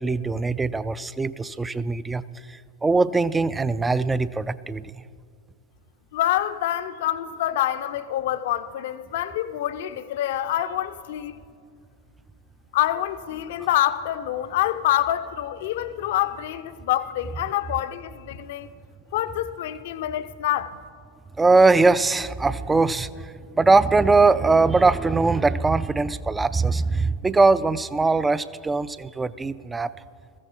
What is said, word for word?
donated our sleep to social media, overthinking, and imaginary productivity. Well, then comes the dynamic overconfidence. When we boldly declare, I won't sleep, I won't sleep in the afternoon, I'll power through, even though our brain is buffering and our body is beginning for just twenty minutes nap. Uh, yes, of course. But after the uh, but afternoon, that confidence collapses because one small rest turns into a deep nap